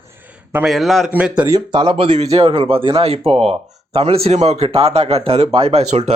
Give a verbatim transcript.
நம்ம எல்லாருக்குமே தெரியும், தளபதி விஜய் அவர்கள் பார்த்தீங்கன்னா இப்போது தமிழ் சினிமாவுக்கு டாட்டா காட்டாரு, பாய் பாய் சொல்லிட்டாரு.